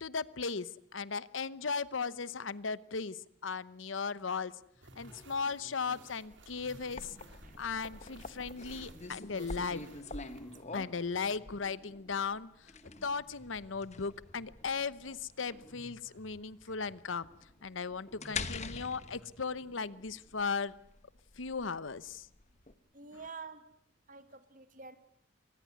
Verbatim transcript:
to the place, and I enjoy pauses under trees or near walls and small shops and cafes and feel friendly This and also alive. save this lining though. And I like writing down thoughts in my notebook, and every step feels meaningful and calm. And I want to continue exploring like this for few hours. Yeah, I completely